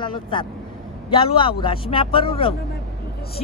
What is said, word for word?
Loจัดอย่ารู้ว่าอุดาชิมะปรุโร